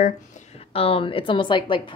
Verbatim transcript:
Um, it's almost like like